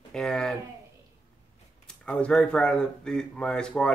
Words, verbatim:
and I was very proud of the, the, my squad.